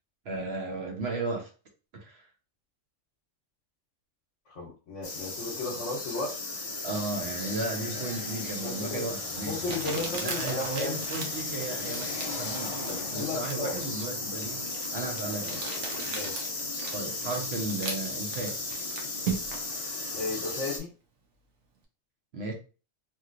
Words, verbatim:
آه، دماغي وقفت. خلاص نعتبر كده خلاص الوقت. اه يعني لا دي بوينت ليك يا دماغي وقفت. ممكن كمان مثلا هي هي بوينت ليك هي هي واحد واحد دلوقتي بقى انا هسألك. طيب حرف الفاء. يبقى فادي. مات.